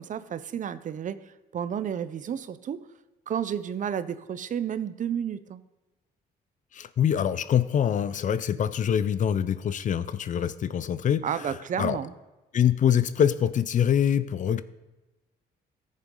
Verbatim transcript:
ça facile à intégrer pendant les révisions, surtout quand j'ai du mal à décrocher même deux minutes, hein. Oui, alors je comprends, hein, c'est vrai que c'est pas toujours évident de décrocher, hein, quand tu veux rester concentré. Ah bah Alors, clairement. une pause express pour t'étirer, pour